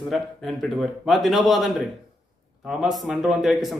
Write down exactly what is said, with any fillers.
ಅಂದ್ರೆ ನೆನ್ಪಿಟ್ಕೋರಿ. ಮತ್ತೆ ಇನ್ನೊಬ್ಬ ಅದನ್ರಿ ಥಾಮಸ್ ಮನ್ರೋ ಅಂತ ಹೇಳಿ